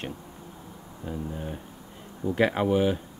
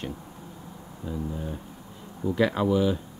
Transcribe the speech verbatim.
and uh, we'll get our